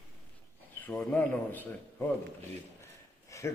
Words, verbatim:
Giornale non si può dire.